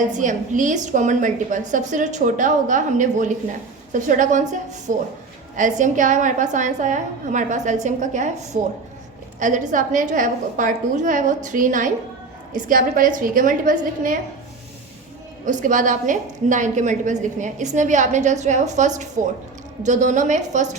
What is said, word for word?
LCM least common multiple, सबसे जो छोटा होगा हमने वो लिखना है। सबसे छोटा कौन सा? फोर। एलसीएम क्या है हमारे पास? साइंस आया है हमारे पास एलसीएम का क्या है? फोर। एज इट इज़ आपने जो है वो पार्ट टू जो है वो थ्री नाइन, इसके आपने पहले थ्री के मल्टीपल्स लिखने हैं, उसके बाद आपने नाइन के मल्टीपल्स लिखने हैं। इसमें भी आपने जस्ट जो है वो फर्स्ट फोर, जो दोनों में फर्स्ट